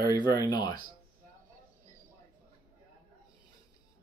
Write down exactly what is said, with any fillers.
Very, very nice.